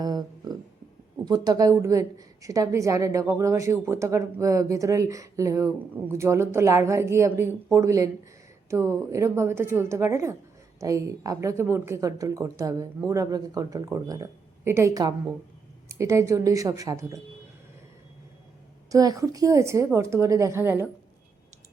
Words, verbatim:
উপত্যকায় উঠবেন সেটা আপনি জানেন না, কখনো আবার সেই উপত্যকার ভেতরে জ্বলন্ত লার্ভায় গিয়ে আপনি পড়বেন, তো এরকমভাবে তো চলতে পারে না। তাই আপনাকে মনকে কন্ট্রোল করতে হবে, মন আপনাকে কন্ট্রোল করবে না, এটাই কাম্য, এটার জন্যই সব সাধনা। তো এখন কি হয়েছে, বর্তমানে দেখা গেল